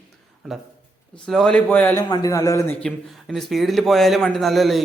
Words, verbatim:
അല്ല സ്ലോലി പോയാലും വണ്ടി നല്ലപോലെ നിൽക്കും, ഇനി സ്പീഡിൽ പോയാലും വണ്ടി നല്ലപോലെ